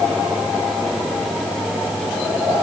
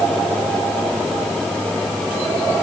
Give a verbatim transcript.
(no speech)